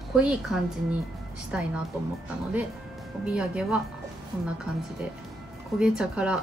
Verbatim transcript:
濃い感じにしたいなと思ったので、帯揚げはこんな感じで焦げ茶から